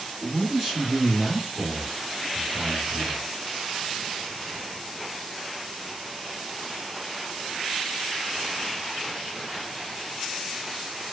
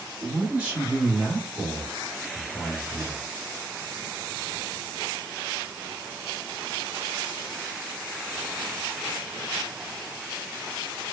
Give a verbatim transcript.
What is she doing that for? I see.